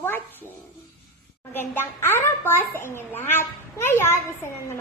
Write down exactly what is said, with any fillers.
watching. Magandang araw po sa inyong lahat. Ngayon, isa na naman